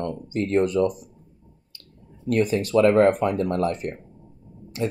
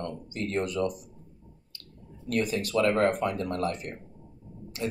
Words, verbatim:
videos of new things, whatever I find in my life here.